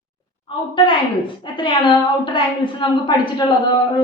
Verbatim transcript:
outer angles എത്രയാണ് outer angles നമുക്ക് പഠിച്ചിട്ടുള്ളത്